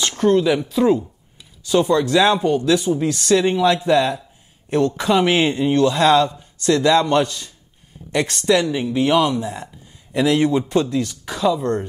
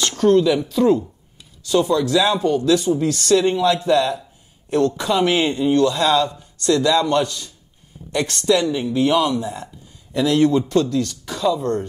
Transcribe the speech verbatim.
screw them through. So for example, this will be sitting like that. It will come in and you will have, say, that much extending beyond that. And then you would put these covers